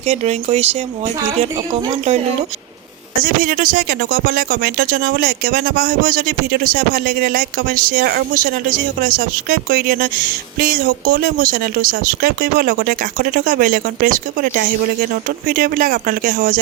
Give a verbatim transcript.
Drawing কৰিছে মই ভিডিঅ'ত অকণমান লৈ ল'লোঁ। আজি ভিডিঅ'টো চাই কেনেকুৱা পালে কমেণ্টত জনাবলৈ একেবাৰে নাপাহৰিব। যদি ভিডিঅ'টো চাই ভাল লাগিলে লাইক কমেণ্ট শ্বেয়াৰ আৰু মোৰ চেনেলটো যিসকলে ছাবস্ক্ৰাইব কৰি দিয়া নাই প্লিজ সকলোৱে মোৰ চেনেলটো ছাবস্ক্ৰাইব কৰিব, লগতে কাষতে থকা বেল আইকন প্ৰেছ কৰিব, তেতিয়া আহিবলগীয়া নতুন ভিডিঅ'বিলাক আপোনালোকে সহজে